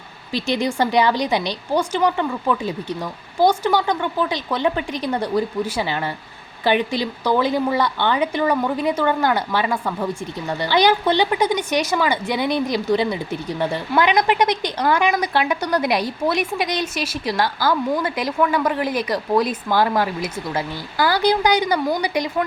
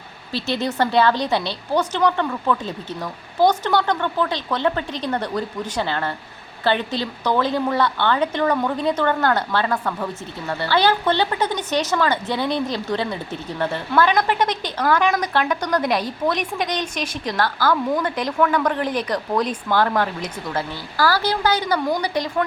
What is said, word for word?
പിറ്റേ ദിവസം രാവിലെ തന്നെ പോസ്റ്റ്മോർട്ടം റിപ്പോർട്ട് ലഭിക്കുന്നു. പോസ്റ്റ്മോർട്ടം റിപ്പോർട്ടിൽ കൊല്ലപ്പെട്ടിരിക്കുന്നത് ഒരു പുരുഷനാണ്. കഴുത്തിലും തോളിലുമുള്ള ആഴത്തിലുള്ള മുറിവിനെ തുടർന്നാണ് മരണം സംഭവിച്ചിരിക്കുന്നത്. അയാൾ കൊല്ലപ്പെട്ടതിന് ശേഷമാണ് ജനനേന്ദ്രിയം തുരന്നെടുത്തിരിക്കുന്നത്. മരണപ്പെട്ട വ്യക്തി ആരാണെന്ന് കണ്ടെത്തുന്നതിനായി പോലീസിന്റെ കയ്യിൽ ശേഷിക്കുന്ന ആ മൂന്ന് ടെലിഫോൺ നമ്പറുകളിലേക്ക് പോലീസ് മാറി മാറി വിളിച്ചു തുടങ്ങി. ആകെയുണ്ടായിരുന്ന മൂന്ന് ടെലിഫോൺ